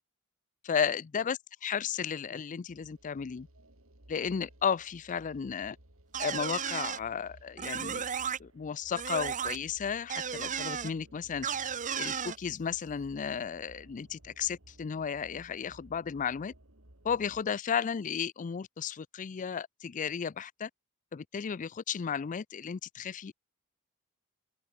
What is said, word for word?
فده بس الحرص ال اللي أنتِ لازم تعمليه، لإن آه في فعلًا آآ مواقع يعني موثّقة وكويسة، حتى لو طلبت منِّك مثلًا الcookies مثلًا إن أنتِ تaccept إن هو ي ياخ ياخد بعض المعلومات، هو بياخدها فعلًا لإيه، أمور تسويقية تجارية بحتة، فبالتالي ما بياخدش المعلومات اللي أنتِ تخافي